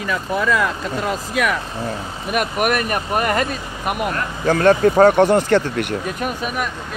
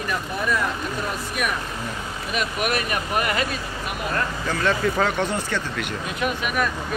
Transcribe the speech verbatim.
اینا کاره کتراسیه ملت پاره اینا پاره هدی تمام یا ملت پی پاره قازانست کتت بشه geçen sene